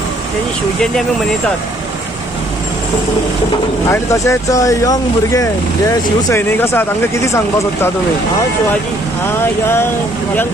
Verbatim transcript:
तेजी शिवजयंती आमी मनयतात. आनी तशेंच यंग भुरगे जे शिवसैनीक आसात तांकां कितें सांगपाक सोदता तुमी? हांव शिवाजी हांव यंग